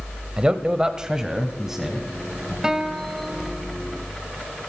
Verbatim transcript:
I don't know about treasure, he said.